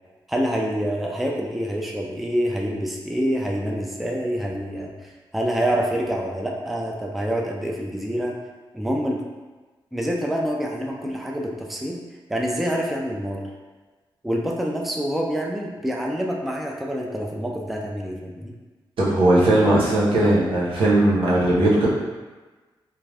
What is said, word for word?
هل هي هياكل إيه، هيشرب إيه، هيلبس إيه، هينام إزاي، هي هل هيعرف يرجع والّا لأ، طب هيقعد قد إيه في الجزيرة، المهم ال ميزتها بقى إن هو بيعلّمك كل حاجة بالتفصيل، يعني إزاي عرف يعمل النار، والبطل نفسه وهو بيعمل بيعلّمك معاه يعتبر أنت لو في الموقف ده هتعمل إيه، فاهمني؟ طب هو الفيلم أصلا كده، يعني الفيلم أغلبيته كانت